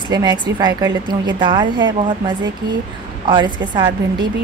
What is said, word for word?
इसलिए मैं एग्स भी फ्राई कर लेती हूँ। ये दाल है बहुत मज़े की और इसके साथ भिंडी भी